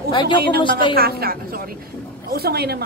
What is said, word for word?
Uso ngayon ng mga kasa. Sorry. Uso ngayon ng